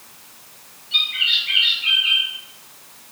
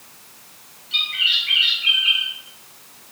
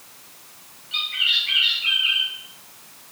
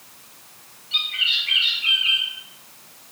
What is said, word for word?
(no speech)